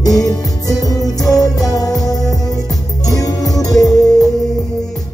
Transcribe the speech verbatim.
into the light. You, babe.